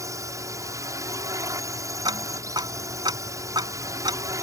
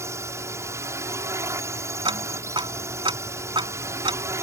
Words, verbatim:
(no speech)